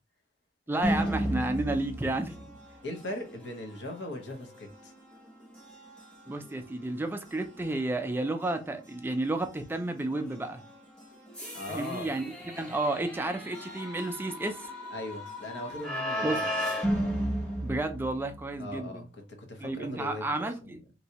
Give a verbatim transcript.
لا يا عم احنا عنينا ليك يعني. ايه الفرق بين الجافا والجافا سكريبت؟ بص يا سيدي، الجافا سكريبت هي هي لغه ت- يعني لغه بتهتم بالويب بقى، فاهمني؟ اه يعني مثلا اه اتش عارف اتش تي ام ال وسي اس اس. ايوه، لا انا واخدهم هم بص دلوقتي. بجد والله كويس اه اه جدا. كنت كنت طيب بفكر انت اخد ع- الويب بس. عملت